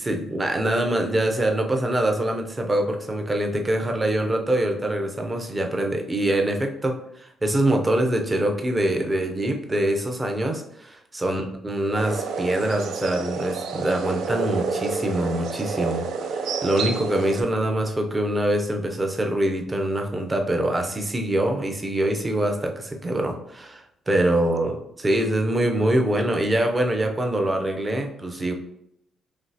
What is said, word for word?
Sí, na- nada más, ya o sea, no pasa nada, solamente se apagó porque está muy caliente, hay que dejarla ahí un rato y ahorita regresamos y ya prende. Y en efecto, esos motores de Cherokee de, de Jeep de esos años son unas piedras, o sea, es- aguantan muchísimo, muchísimo. Lo único que me hizo nada más fue que una vez empezó a hacer ruidito en una junta, pero así siguió y siguió y siguió hasta que se quebró. Pero sí, es muy, muy bueno. Y ya, bueno, ya cuando lo arreglé, pues sí.